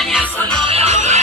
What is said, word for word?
(no speech)